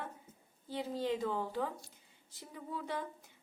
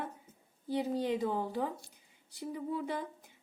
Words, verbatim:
yirmi yedi oldu. Şimdi burada